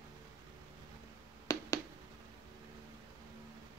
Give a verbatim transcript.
(no speech)